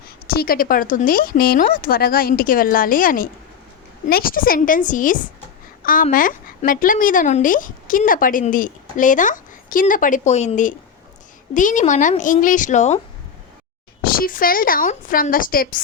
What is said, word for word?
చీకటి పడుతుంది, నేను త్వరగా ఇంటికి వెళ్ళాలి అని. నెక్స్ట్ సెంటెన్స్ ఈజ్ ఆమె మెట్ల మీద నుండి కింద పడింది లేదా కింద పడిపోయింది. దీన్ని మనం ఇంగ్లీష్లో she fell down from the steps